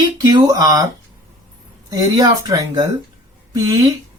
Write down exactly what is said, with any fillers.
P Q R, area of triangle P